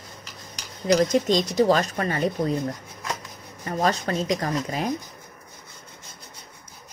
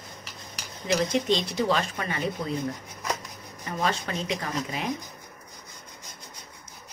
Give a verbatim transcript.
இதை வச்சு தேய்ச்சிட்டு வாஷ் பண்ணாலே போயிருங்க. நான் வாஷ் பண்ணிவிட்டு காமிக்கிறேன்.